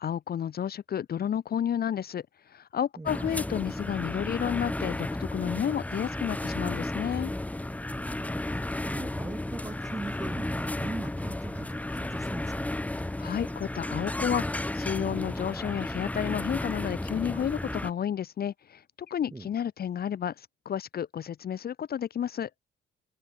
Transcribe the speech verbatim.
青子の増殖、泥の購入なんです。青子が増えると水が緑色になって独特の匂いも出やすくなってしまうんですね。青子が急に増えるのはどんな環境だと関係するんですか？はい、こういった青子は水温の上昇や日当たりの変化などで急に増えることが多いんですね。特に気になる点があれば詳しくご説明することできます。